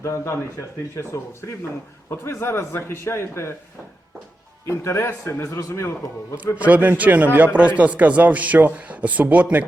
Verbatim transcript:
на даний час тимчасово в Срібному. От ви зараз захищаєте інтереси незрозуміло кого. От ви жодним чином. Я просто сказав, що суботник